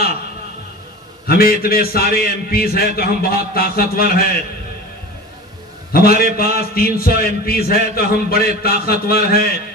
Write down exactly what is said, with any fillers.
हमें इतने सारे एमपीज हैं तो हम बहुत ताकतवर हैं, हमारे पास तीन सौ एमपीज है तो हम बड़े ताकतवर हैं।